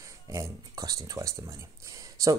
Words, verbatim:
and costing twice the money. So